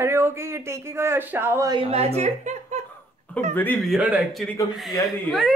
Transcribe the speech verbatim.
अरे okay, you're taking a shower. Imagine. Very weird actually, कभी किया नहीं है.